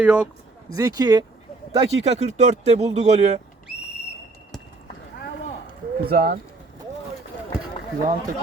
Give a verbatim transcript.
yok. Zeki dakika kırk dörtte buldu golü. Kızağan. Kızağan